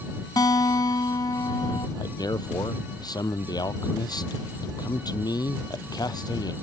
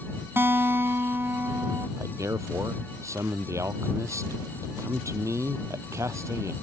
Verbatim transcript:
I therefore summoned the alchemist to come to me at Castellane.